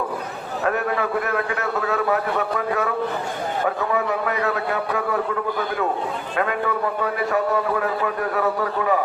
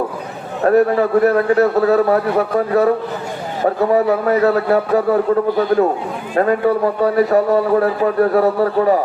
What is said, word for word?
అదేవిధంగా గురే వెంకటేశ్వర గారు మాజీ సర్పంచ్ గారు వారి కుమారులు అన్నయ్య గారి జ్ఞాపకార్థం వారి కుటుంబ సభ్యులు మెమెంటోలు మొత్తాన్ని చాలా కూడా ఏర్పాటు చేశారు. అందరూ కూడా